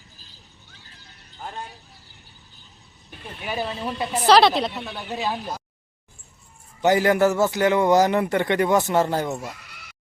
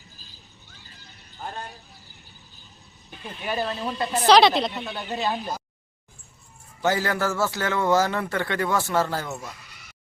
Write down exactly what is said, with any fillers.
सोडा तिला घरी आणलं. पहिल्यांदाच बसलेलं बाबा, नंतर कधी बसणार नाही बाबा.